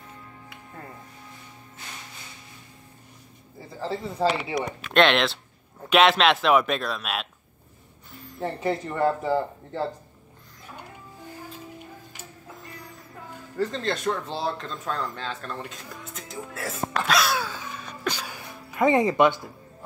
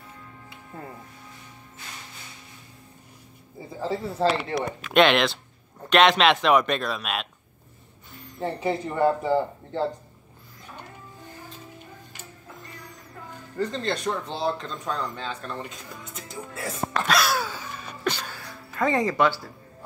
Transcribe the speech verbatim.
Hmm. I think this is how you do it. Yeah, it is. Okay. Gas masks though are bigger than that. Yeah, in case you have to, you got. This is gonna be a short vlog because I'm trying on mask and I don't want to get busted doing this. How are you gonna get busted?